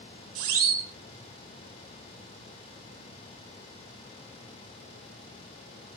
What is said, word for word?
(no speech)